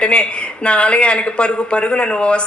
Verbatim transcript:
వెంటనే నా ఆలయానికి పరుగు పరుగున నువ్వు